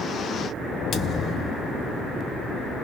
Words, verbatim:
(no speech)